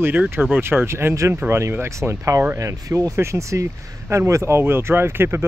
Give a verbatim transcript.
liter turbocharged engine providing you with excellent power and fuel efficiency, and with all-wheel drive capability.